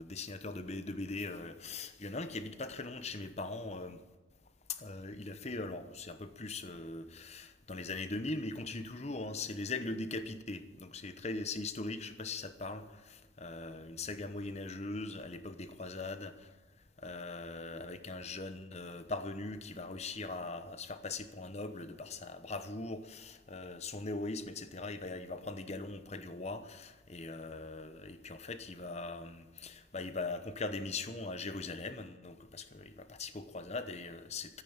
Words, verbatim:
dessinateur de, B, de B D. Euh, il y en a un qui habite pas très loin de chez mes parents. Euh, euh, il a fait, alors c'est un peu plus euh, dans les années deux mille, mais il continue toujours. Hein, c'est Les Aigles décapités. Donc c'est très, c'est historique. Je sais pas si ça te parle. Euh, une saga moyenâgeuse à l'époque des croisades. Euh, avec un jeune euh, parvenu qui va réussir à, à se faire passer pour un noble de par sa bravoure, euh, son héroïsme, et cetera. Il va, il va prendre des galons auprès du roi et, euh, et puis en fait il va, bah, il va accomplir des missions à Jérusalem, donc, parce qu'il va participer aux croisades et euh, c'est